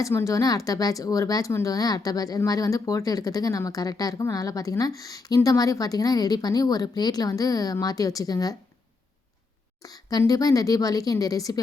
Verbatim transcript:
Batch முடிஞ்சோடனே அடுத்த batch ஒரு பேட்ச் முடிஞ்சோடனே அடுத்த பேட்ச் இது மாதிரி வந்து போட்டு எடுக்கிறதுக்கு நம்ம கரெக்டாக இருக்கும். அதனால் பார்த்திங்கன்னா இந்த மாதிரி பார்த்திங்கன்னா ரெடி பண்ணி ஒரு பிளேட்டில் வந்து மாற்றி வச்சுக்கோங்க. கண்டிப்பாக இந்த தீபாவளிக்கு இந்த ரெசிபி